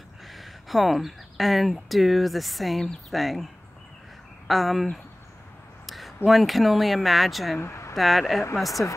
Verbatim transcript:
home and do the same thing. Um, one can only imagine that it must have